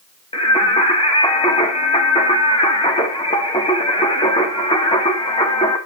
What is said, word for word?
(no speech)